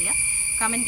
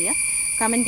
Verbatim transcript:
comment